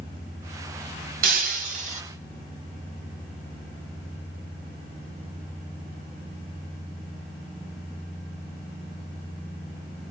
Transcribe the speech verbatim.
(no speech)